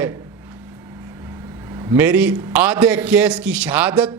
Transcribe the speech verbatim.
मेरी आधे केस की शहादत